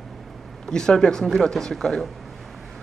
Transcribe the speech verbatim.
이스라엘 백성들이 어땠을까요?